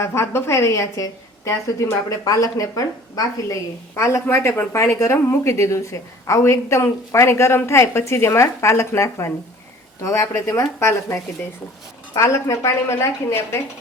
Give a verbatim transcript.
ભાત બફાઈ રહ્યા છે ત્યાં સુધીમાં આપણે પાલકને પણ બાફી લઈએ. પાલક માટે પણ પાણી ગરમ મૂકી દીધું છે. આવું એકદમ પાણી ગરમ થાય પછી જ એમાં પાલક નાખવાની. તો હવે આપણે તેમાં પાલક નાખી દઈશું. પાલકને પાણીમાં નાખીને આપણે